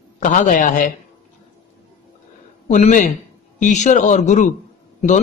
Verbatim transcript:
कहा गया है। उनमें ईश्वर और गुरु